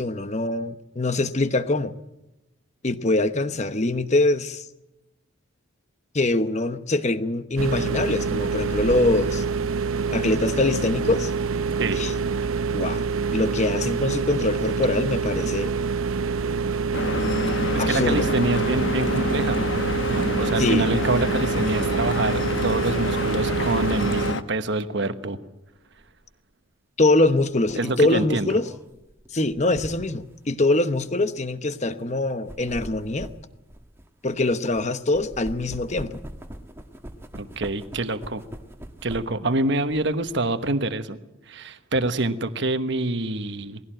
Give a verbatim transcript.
uno no, no se explica cómo y puede alcanzar límites que uno se creen inimaginables, como por ejemplo los atletas calisténicos. Sí. Wow, lo que hacen con su control corporal me parece Es que la absurdo. calistenia es bien, bien compleja, ¿no? O sea, al final el Sí, cabo de la calistenia es trabajar todos los músculos con el mismo peso del cuerpo. todos los músculos Es y lo que todos yo los entiendo. músculos, sí, no, es eso mismo. Y todos los músculos tienen que estar como en armonía porque los trabajas todos al mismo tiempo. Ok, qué loco, qué loco. A mí me hubiera gustado aprender eso, pero siento que mi,